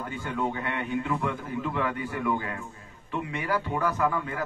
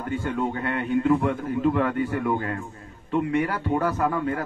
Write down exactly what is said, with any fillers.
से लोग हैं, हिंदू हिंदू बरादरी से लोग हैं, तो मेरा थोड़ा सा ना मेरा